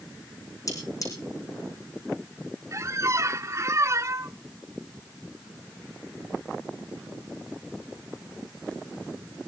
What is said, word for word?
(no speech)